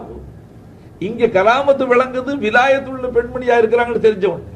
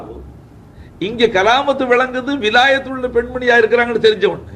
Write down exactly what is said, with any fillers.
இங்க கலாமத்து விளங்குது விலாயத்துள்ள பெண்மணியா இருக்கிறாங்கன்னு தெரிஞ்ச ஒண்ணு.